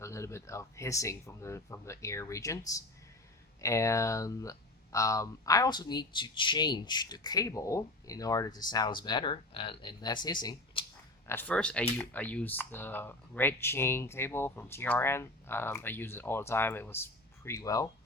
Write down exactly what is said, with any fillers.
a little bit of hissing from the from the air regions. And um, I also need to change the cable in order to sound better and, and less hissing. At first, I, I used the red chain cable from T R N. Um, I use it all the time. It was pretty well.